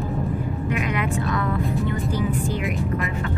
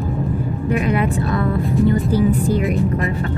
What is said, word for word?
There are lots of new things here in Corfa.